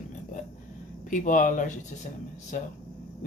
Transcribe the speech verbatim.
but people are allergic to cinnamon, so